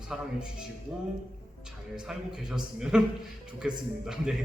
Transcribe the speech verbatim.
사랑해 주시고 잘 살고 계셨으면 좋겠습니다. 네.